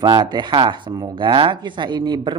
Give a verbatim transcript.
Fatihah. Semoga kisah ini ber